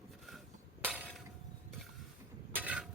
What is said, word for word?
(no speech)